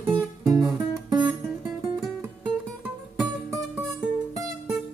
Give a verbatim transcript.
(no speech)